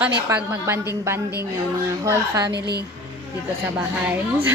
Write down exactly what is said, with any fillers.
Kami pag magbanding-banding yung mga whole family dito sa bahay.